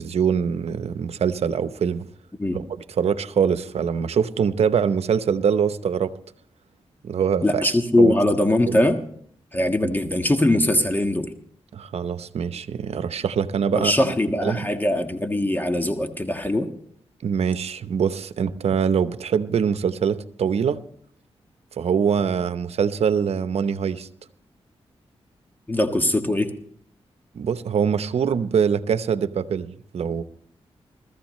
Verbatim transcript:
التلفزيون آه، مسلسل او فيلم. هو ما مم. بيتفرجش خالص، فلما شفته متابع المسلسل ده اللي هو استغربت، اللي هو لا فعلا هو شوفه على مسلسل ضمانتي حلو. أنا، هيعجبك جدا. شوف المسلسلين دول. خلاص ماشي، ارشح لك انا بقى رشح لي بقى افلام. حاجة أجنبي على ذوقك كده حلوة. ماشي، بص انت لو بتحب المسلسلات الطويلة فهو مسلسل ماني هايست. ده قصته إيه؟ بص هو مشهور بلا كاسا دي بابيل، لو